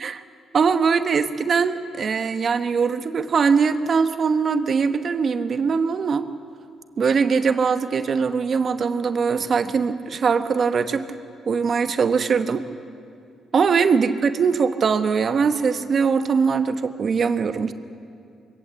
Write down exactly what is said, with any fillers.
Ama böyle eskiden, eee, yani yorucu bir faaliyetten sonra diyebilir miyim bilmem ama böyle gece bazı geceler uyuyamadığımda böyle sakin şarkılar açıp uyumaya çalışırdım. Ama benim dikkatim çok dağılıyor ya. Ben sesli ortamlarda çok uyuyamıyorum.